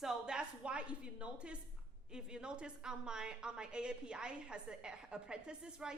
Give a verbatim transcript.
So that's why if you notice, if you notice on my on my A A P I has a, a parenthesis right